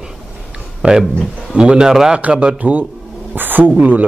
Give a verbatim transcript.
waaye munaraqabatu fuglu na